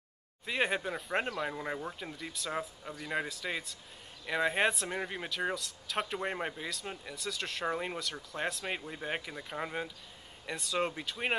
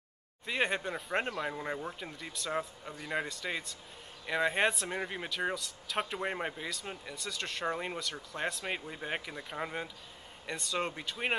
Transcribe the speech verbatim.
Thea had been a friend of mine when I worked in the deep south of the United States, and I had some interview materials tucked away in my basement, and Sister Charlene was her classmate way back in the convent. And so between